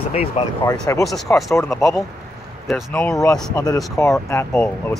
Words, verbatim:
I was amazed by the car. He said, what's this car stored in the bubble? There's no rust under this car at all. I was